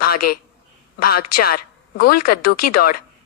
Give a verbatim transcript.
आगे। भाग चार, गोल कद्दू की दौड़।